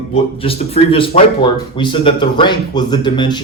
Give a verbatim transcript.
just the previous whiteboard, we said that the rank was the dimension